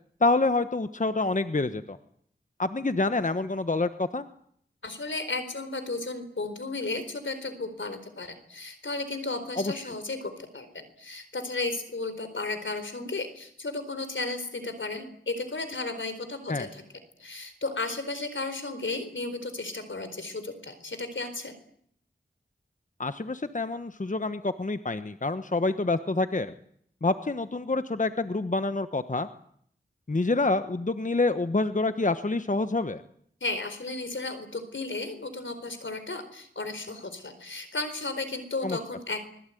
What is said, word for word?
তাহলে হয়তো উৎসাহটা অনেক বেড়ে যেত। আপনি কি জানেন এমন কোনো দলের কথা? আসলে একজন বা দুজন বন্ধু মিলে ছোট একটা গ্রুপ বানাতে পারেন, তাহলে কিন্তু অভ্যাসটা অবশ্যই। সহজেই করতে পারবেন। তাছাড়া স্কুল বা পাড়ার কারোর সঙ্গে ছোট কোনো চ্যালেঞ্জ দিতে পারেন, এতে করে ধারাবাহিকতা হ্যাঁ। বজায় থাকে। তো আশেপাশে কারোর সঙ্গে নিয়মিত চেষ্টা করার যে সুযোগটা, সেটা কি আছে? আশেপাশে তেমন সুযোগ আমি কখনোই পাইনি। কারণ সবাই তো ব্যস্ত থাকে। ভাবছি নতুন করে ছোট একটা গ্রুপ বানানোর কথা। নিজেরা উদ্যোগ নিলে অভ্যাস গড়া কি আসলেই সহজ হবে? হ্যাঁ, আসলে নিজেরা উদ্যোগ নিলে নতুন অভ্যাস করাটা অনেক সহজ হয়, কারণ সবাই কিন্তু তখন চমৎকার! এক